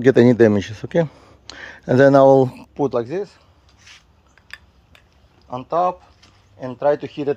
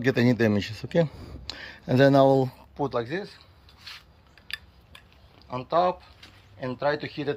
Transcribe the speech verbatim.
get any damages, okay? And then I will put like this on top and try to hit it